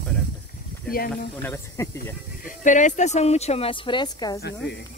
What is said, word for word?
para pues, ya ya no. Una vez ya. Pero estas son mucho más frescas, ¿no? Ah, sí.